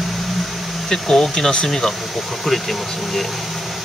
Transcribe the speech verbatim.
結構大きな炭がここ隠れていますんで、